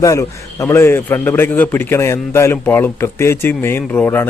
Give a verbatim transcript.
എന്തായാലും നമ്മൾ ഫ്രണ്ട് ബ്രേക്കൊക്കെ പിടിക്കണം, എന്തായാലും പാളും. പ്രത്യേകിച്ച് മെയിൻ റോഡാണ്.